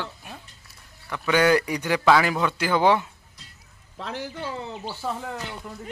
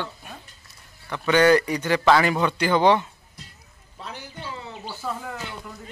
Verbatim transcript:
तापरे इधरे पानी भर्ती हबो पानी तो वर्षा हले ऑटोमेटिक